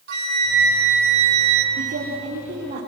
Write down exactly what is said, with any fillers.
I feel that anything left